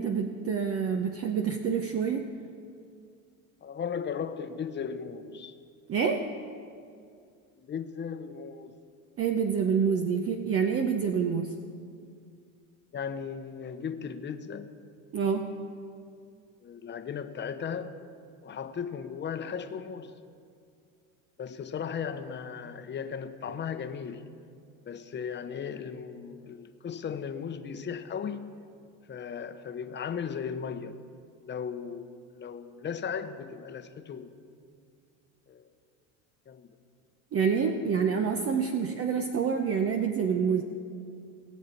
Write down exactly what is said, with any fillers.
انت بتحب تختلف شويه؟ انا مره جربت البيتزا بالموز. ايه؟ بيتزا بالموز. ايه بيتزا بالموز دي؟ في يعني ايه بيتزا بالموز؟ يعني جبت البيتزا، اه العجينه بتاعتها، وحطيت من جواها الحشو موز. بس صراحه يعني ما هي كانت طعمها جميل، بس يعني ايه الم- القصه ان الموز بيسيح قوي، ف... فبيبقى عامل زي الميه. لو لو لسعت بتبقى لسعته جامده. يعني ايه؟ يعني انا اصلا مش مش قادره استوعب يعني ايه بيتزا بالموز.